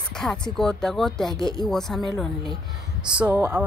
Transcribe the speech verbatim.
isikhathi kodwa kodwa ke iwatermelon le. So